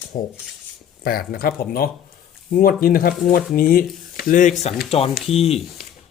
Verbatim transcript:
หกแปดนะครับผมเนาะงวดนี้นะครับงวดนี้เลขสัญจรที่